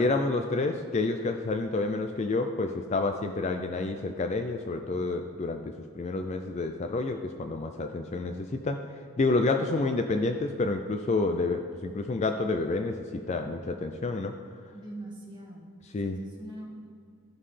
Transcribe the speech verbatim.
Éramos los tres, que ellos casi salen todavía menos que yo, pues estaba siempre alguien ahí cerca de ellos, sobre todo durante sus primeros meses de desarrollo, que es cuando más atención necesita. Digo, los gatos son muy independientes, pero incluso, de, pues incluso un gato de bebé necesita mucha atención, ¿no? Demasiado. Sí.